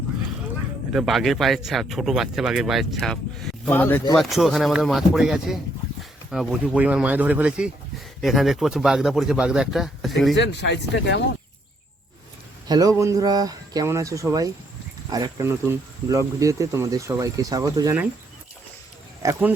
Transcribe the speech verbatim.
এটা বাঘের পায়ের ছাপ, ছোট বাচ্চা বাঘের পায়ের ছাপ। তোমরা দেখতে পাচ্ছ ওখানে আমাদের মাছ পড়ে গেছে, প্রচুর পরিমাণ মাছ ধরে ফেলেছি। এখানে দেখতে পাচ্ছ বাগদা পড়েছে, বাগদা একটা। সাইজটা কেমন? হ্যালো বন্ধুরা, কেমন আছো সবাই? আর একটা নতুন ব্লগ ভিডিওতে তোমাদের সবাইকে স্বাগত জানাই। এখন